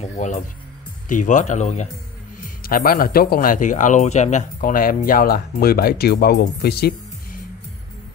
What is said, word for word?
một gọi là tì vớt alo nha. Ai bán là chốt con này thì alo cho em nha. Con này em giao là mười bảy triệu bao gồm phí ship.